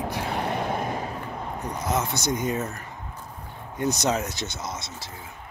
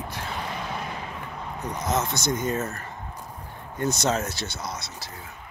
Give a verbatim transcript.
Little office in here. Inside it's just awesome too.